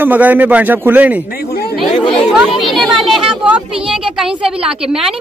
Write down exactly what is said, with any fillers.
मगाई में पान शॉप खुले ही नहीं, नहीं खुले, नहीं खुले। जो पीने वाले हैं वो पियेंगे कहीं से भी लाके। मैं नहीं